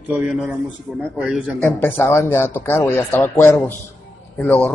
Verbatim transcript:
Todavía no era músico, ¿no? O ellos ya andaban. Empezaban ya a tocar, güey, ya estaba Cuervos. Y luego